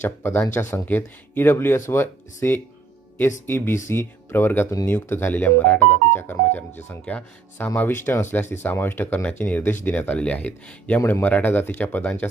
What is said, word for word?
च्या पदांच्या संख्येत ई डब्ल्यू एस व C S E B C प्रवर्गातून नियुक्त झालेल्या मराठा जातीच्या कर्मचाऱ्यांची संख्या समाविष्ट नसल्यास ती समाविष्ट करण्याचे निर्देश देण्यात आलेले आहेत. यामुळे मराठा जातीच्या पदांच्या